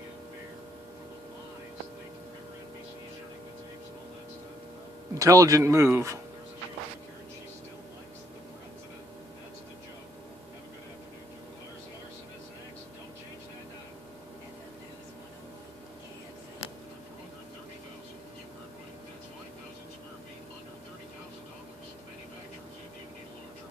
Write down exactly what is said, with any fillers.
Intelligent move.